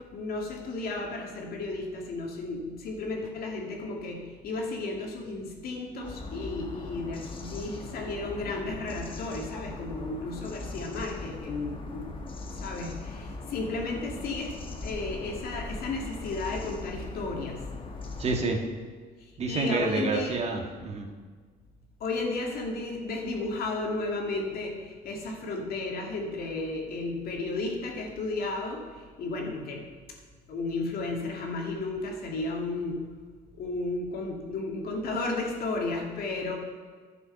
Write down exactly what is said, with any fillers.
no se estudiaba para ser periodista, sino sin, simplemente la gente como que iba siguiendo sus instintos y, y de allí salieron grandes redactores, ¿sabes? Como incluso García Márquez, que, ¿sabes? Simplemente sigues eh, esa, esa necesidad de contar historias. Sí, sí. Dicen que de García... Hoy en día se han desdibujado nuevamente esas fronteras entre el periodista que ha estudiado y bueno, que un influencer jamás y nunca sería un, un, un contador de historias, pero